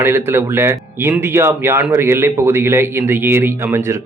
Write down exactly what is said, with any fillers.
மாநிலத்தில் உள்ள India Myanmar எல்லை பகுதியில இந்த ஏரி அமைஞ்சிருக்கு.